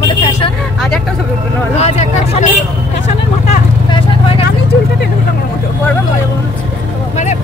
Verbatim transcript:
fashion আজ একটা ছবি উঠবে না আজ একটা ফ্যাশনের মাথা ফ্যাশন হয় আমি চুলটা টেনে উঠলাম মতো বড় মজা মানে